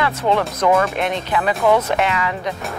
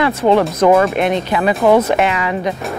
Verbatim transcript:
Plants will absorb any chemicals, and